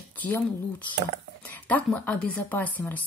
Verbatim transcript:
тем лучше. Так мы обезопасим растения.